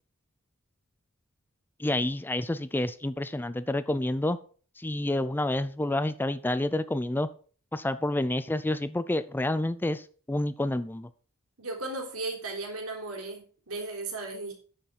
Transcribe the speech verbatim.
Y ahí, a eso sí que es impresionante. Te recomiendo, si alguna vez vuelves a visitar Italia, te recomiendo pasar por Venecia, sí o sí, porque realmente es único en el mundo. Yo cuando fui a Italia me enamoré desde esa vez.